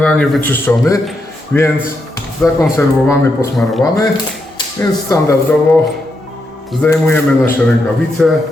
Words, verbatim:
wyczyszczony, więc zakonserwowany, posmarowany, więc standardowo zdejmujemy nasze rękawice.